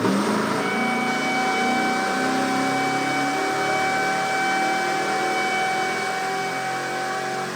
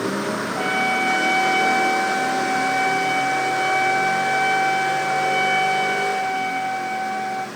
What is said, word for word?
(no speech)